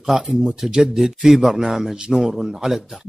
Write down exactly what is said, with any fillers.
لقاء متجدد في برنامج نور على الدرب.